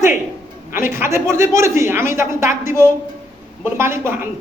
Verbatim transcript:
আমি খাদে পড়তে পড়েছি, আমি যখন ডাক দিব বলে মালিক